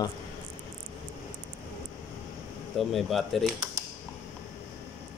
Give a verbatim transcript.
Ito may battery.